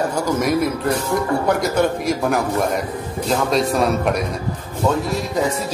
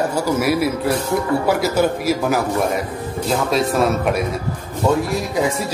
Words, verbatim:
था तो main entrance से ऊपर की तरफ ये बना हुआ है जहाँ पे इस समय हम खड़े हैं, और ये एक ऐसी